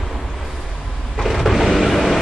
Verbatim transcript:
(no speech)